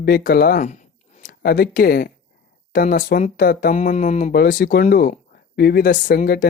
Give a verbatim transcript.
ಬೇಕಲ್ಲ, ಅದಕ್ಕೆ ತನ್ನ ಸ್ವಂತ ತಮ್ಮನನ್ನು ಬಳಸಿಕೊಂಡು ವಿವಿಧ ಸಂಘಟನೆ